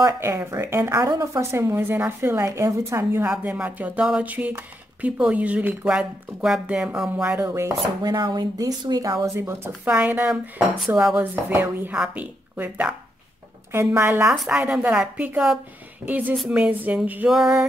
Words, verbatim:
Forever. And I don't know, for some reason I feel like every time you have them at your Dollar Tree, people usually grab grab them um right away. So when I went this week, I was able to find them, so I was very happy with that. And my last item that I pick up is this mason jar.